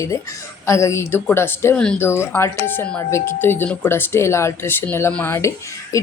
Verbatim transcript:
ಇದೆ. ಹಾಗಾಗಿ ಇದು ಕೂಡ ಅಷ್ಟೇ ಒಂದು ಆಲ್ಟ್ರೇಷನ್ ಮಾಡಬೇಕಿತ್ತು. ಇದನ್ನು ಕೂಡ ಅಷ್ಟೇ ಎಲ್ಲ ಆಲ್ಟ್ರೇಷನ್ ಎಲ್ಲ ಮಾಡಿ